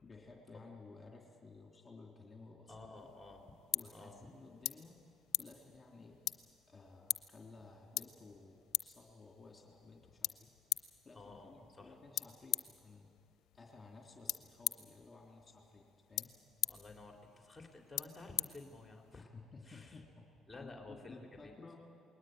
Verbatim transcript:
بيحب يعني وعرف يوصل له يكلمه اه ببساطة اه وتحس اه إن الدنيا في الآخر يعني آه خلى بنته تصالحه وهو يصالح بنته مش عارف ايه. في اه الآخر الدنيا اه هو ما صح. كانش عفريت، هو كان قافل على نفسه بس بيخوف العيال اللي هو عامل نفسه عفريت، فاهم؟ الله ينور، انت دخلت، انت ما انت عارف الفيلم اهو يا عم. لا لا، هو فيلم جميل. فاكره